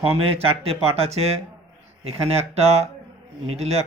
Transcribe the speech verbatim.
ফর্মে চারটে পার্ট আছে, এখানে একটা মিডিলে